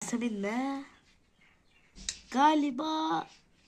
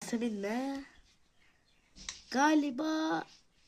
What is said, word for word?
Seninle galiba